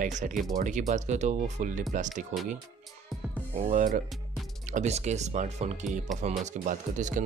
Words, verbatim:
Back side की body की बात करें तो वो फुल्ली प्लास्टिक होगी। और अब इसके स्मार्टफोन की परफॉर्मेंस की बात करें तो इसके